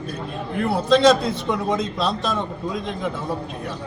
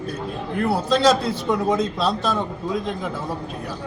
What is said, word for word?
ఇవి మొత్తంగా తీసుకొని కూడా ఈ ప్రాంతాన్ని ఒక టూరిజంగా డెవలప్ చేయాలి.